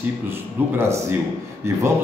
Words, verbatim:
municípios do Brasil e vamos